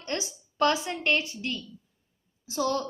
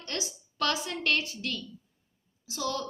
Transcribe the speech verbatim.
is percentage D. So